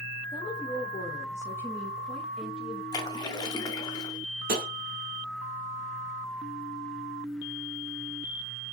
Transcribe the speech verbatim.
Some of your words are coming quite empty of